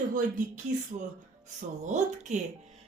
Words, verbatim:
Сьогодні кисло-солодке